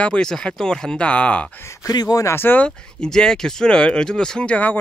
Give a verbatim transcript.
부에서 활동을 한다. 그리고 나서 이제 교수는 어느 정도 성장하고